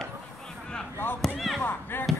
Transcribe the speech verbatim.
老公司嘛，别给。